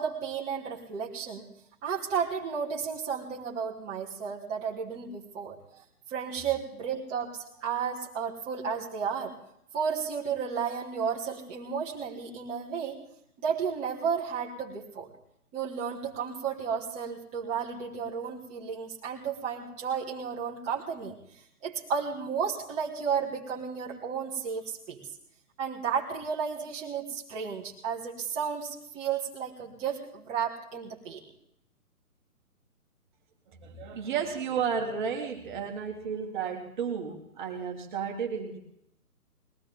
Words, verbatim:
the pain and reflection, I have started noticing something about myself that I didn't before. Friendship, breakups, as hurtful as they are, force you to rely on yourself emotionally in a way that you never had to before. You learn to comfort yourself, to validate your own feelings, and to find joy in your own company. It's almost like you are becoming your own safe space. And that realization is strange, as it sounds, feels like a gift wrapped in the pain. Yes, you are right, and I feel that too. I have started in